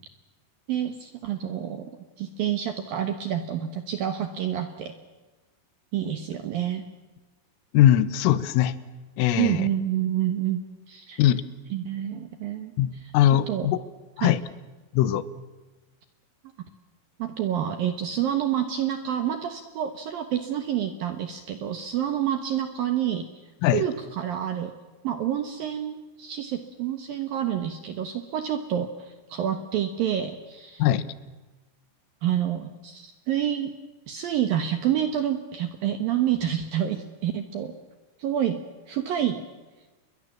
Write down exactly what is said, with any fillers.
で、あの、自転車とか歩きだとまた違う発見があっていいですよね。うん、そうですね。うんうんうんえー、うん。うん。えあー、あの、と、ぼ、はい、はい。どうぞ。あとは、えっと、諏訪の街中、またそこ、それは別の日に行ったんですけど、諏訪の街中にはい。古くからある、まあ、温泉施設、温泉があるんですけど、そこはちょっと変わっていて、はい。あの、水、水位がひゃくメートル、ひゃくえ、何メートルだろう、えっと、すごい深い